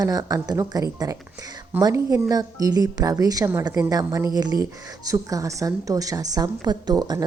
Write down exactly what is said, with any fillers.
ಅಂತಲೂ ಕರೀತಾರೆ. ಮನೆಯನ್ನು ಇಲಿ ಪ್ರವೇಶ ಮಾಡೋದ್ರಿಂದ ಮನೆಯಲ್ಲಿ ಸುಖ, ಸಂತೋಷ, ಸಂಪತ್ತು ಅನ್ನೋದು